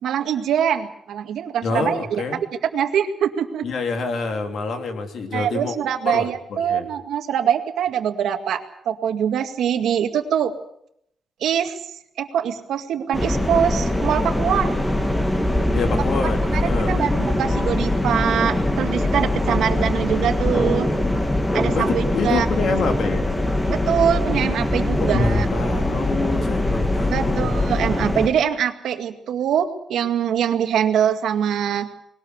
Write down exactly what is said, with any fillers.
Malang Ijen, Malang Ijen bukan Oh, Surabaya ya, oke. tapi deket nggak sih? Iya iya, heeh heeh, Malang ya masih Jawa Terus Timur, Surabaya tuh oke. heeh, Surabaya kita ada beberapa toko juga sih di itu tuh, East eh, kok East Coast sih, bukan East Coast, Mall Pakuwon. Iya, Mall Pakuwon Pakuwon, kemarin kita heeh. baru buka si Godiva, terus di situ ada Pizza Marzano juga tuh, ada Oh, berarti Subway juga. ini punya M.A.P? Betul, punya M.A.P Oh, juga. baru tahu, saya baru tahu. Betul, M.A.P. Jadi M.A.P itu yang yang di-handle sama